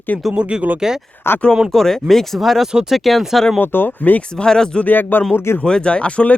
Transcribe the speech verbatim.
কিন্তু মুরগিগুলোকে আক্রমণ করে। মিক্স ভাইরাস হচ্ছে ক্যান্সারের মতো। মিক্স ভাইরাস যদি একবার মুরগির হয়ে যায় আসলে